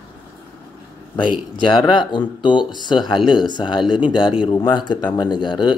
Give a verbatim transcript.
Baik, jarak untuk sehala. Sehala ni dari rumah ke Taman Negara